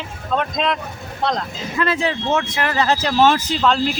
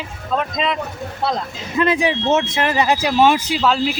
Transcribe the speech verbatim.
আবার ফেরার পালা। এখানে যে বোর্ড সেটা দেখাচ্ছে মহর্ষি বাল্মীকি